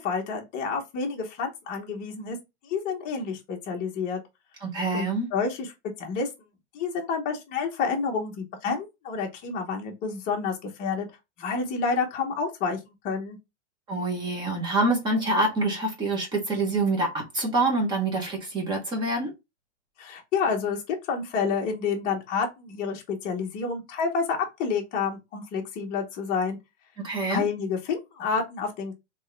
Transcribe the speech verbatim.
Falter, der auf wenige Pflanzen angewiesen ist, die sind ähnlich spezialisiert. Und Okay. solche Spezialisten, die sind dann bei schnellen Veränderungen wie Bränden oder Klimawandel besonders gefährdet, weil sie leider kaum ausweichen können. Oh je. Und haben es manche Arten geschafft, ihre Spezialisierung wieder abzubauen und dann wieder flexibler zu werden? Ja, also es gibt schon Fälle, in denen dann Arten ihre Spezialisierung teilweise abgelegt haben, um flexibler zu sein. Okay. Einige Finkenarten auf den